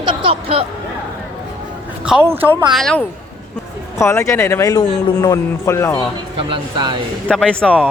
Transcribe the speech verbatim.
จบจบเถอะเขาโชว์มาแล้วขอแรงใจหน่อยได้ไหมลุงลุงนนท์คนหล่อกำลังใจจะไปสอบ